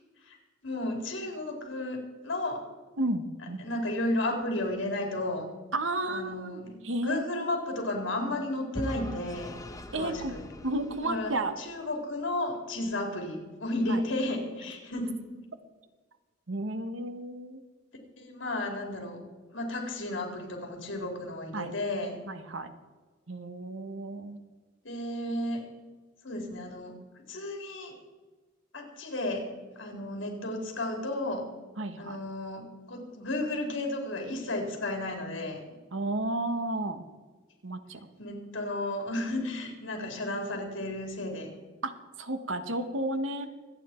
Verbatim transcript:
もう中国の、うん。あ、なんかいろいろアプリを入れないと、ああの、ー、へえ、Google マップとかにもあんまり載ってないんで、えー、こ、詳しく。もうだから、困っちゃ中国の地図アプリを入う。はれい。て、へえ、で、まあ、なんだろう。まあ、タクシーのアプリとかも中国のを入れはい。て、はいはい。へえ、で、そうですね、あの、普通にあっちで、あの、ネットを使うと、あはいはい。の、こ Google 系とかが一切使えないので、おー、困っちゃう。ネットのなんか遮断されているせいで、あ、そうか、情報をね。